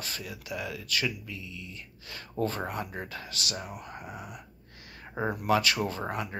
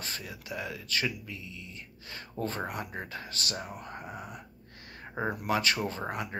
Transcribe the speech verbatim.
It, uh, it shouldn't be over one hundred, so, uh, or much over one hundred.